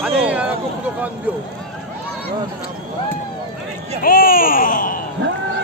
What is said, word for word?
Ano yung uh, kukulo kandio?